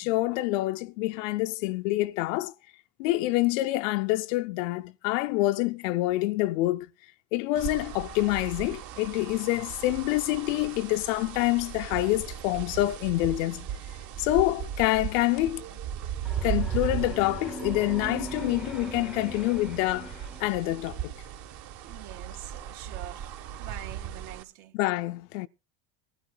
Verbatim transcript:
showed the logic behind the simply a task, they eventually understood that I wasn't avoiding the work. It wasn't optimizing. It is a simplicity. It is sometimes the highest forms of intelligence. So can, can we conclude the topics? It is nice to meet you. We can continue with the another topic. Yes, sure. Bye. Have a nice day. Bye. Thank